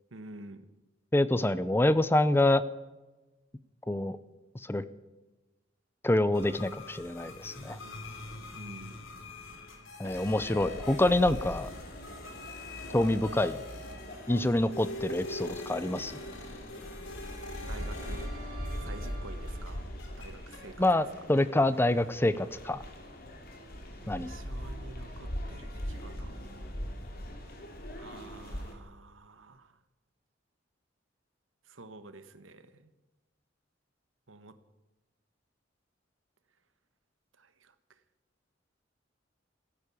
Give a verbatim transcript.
うん。生徒さんよりも親御さんが、こう、それを許容できないかもしれないですね。うん。えー面白い。他になんか、興味深い、印象に残ってるエピソードとかあります？大学在時っぽいですか？大学生活まあ、ですか？それか大学生活か。何？印象に残ってる出来事。ああ、そうですね。もうも大学。